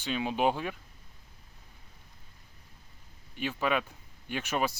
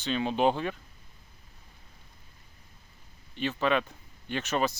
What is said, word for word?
Підписуємо договір і вперед. Якщо вас